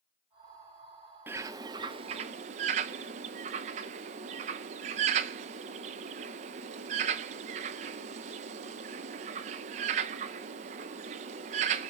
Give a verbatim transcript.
(no speech)